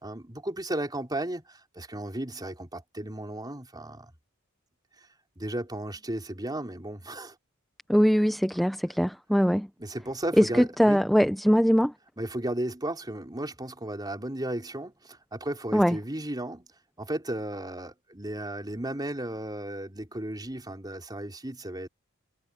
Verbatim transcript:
Hein, beaucoup plus à la campagne, parce qu'en ville, c'est vrai qu'on part tellement loin, enfin, déjà pour en jeter, c'est bien, mais bon. Oui, oui, c'est clair, c'est clair. Ouais, ouais. Mais c'est pour ça, il faut Est-ce que garder tu oui? as ouais, dis-moi, dis-moi? Bah, il faut garder espoir parce que moi, je pense qu'on va dans la bonne direction. Après, il faut rester Ouais. vigilant. En fait, heu, les, heu, les mamelles, heu, de l'écologie, enfin de sa réussite, ça va être